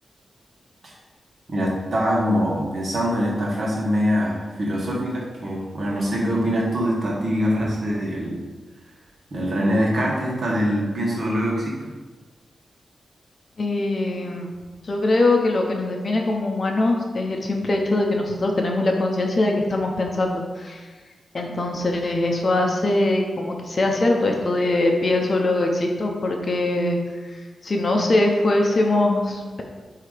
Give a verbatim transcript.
Mira, estaba como pensando en estas frases medias filosóficas que, bueno, no sé qué opinas tú de esta típica frase del, del René Descartes, esta del pienso luego existo. Eh, yo creo que lo que nos define como humanos es el simple hecho de que nosotros tenemos la conciencia de que estamos pensando. Entonces, eso hace como que sea cierto esto de pienso, luego existo, porque si no se fuésemos